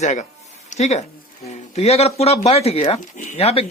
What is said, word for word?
जाएगा। ठीक है, तो ये अगर पूरा बैठ गया यहाँ पे